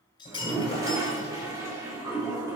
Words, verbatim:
(no speech)